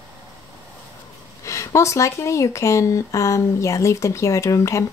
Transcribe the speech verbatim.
Most likely you can um, yeah, leave them here at room temp